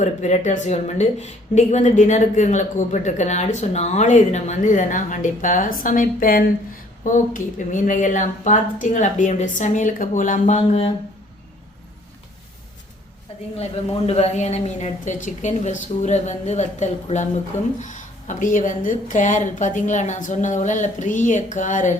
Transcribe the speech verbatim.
ஒரு பிரட்டல் செய்யணும். இன்றைக்கி வந்து டின்னருக்கு எங்களை கூப்பிட்டுருக்கனாடி. ஸோ நாளை தினம் வந்து இதை நான் கண்டிப்பாக சமைப்பேன். ஓகே, இப்போ மீன் வகையெல்லாம் பார்த்துட்டிங்களா? அப்படி என்னுடைய சமையலுக்கு போகலாம் வாங்க. பார்த்தீங்களா, இப்போ மூன்று வகையான மீன் எடுத்து வச்சுக்கேன். இப்போ சூறை வந்து வத்தல் குழம்புக்கும், அப்படியே வந்து கேரல் பார்த்தீங்களா, நான் சொன்னது போல் இல்லை பெரிய காரல்